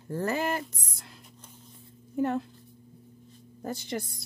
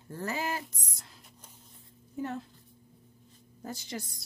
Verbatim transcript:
let's, you know, let's just